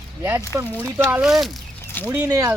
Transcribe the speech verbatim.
વ્યાજ પણ મૂડી તો આલો એમ મૂડી નહીં આલો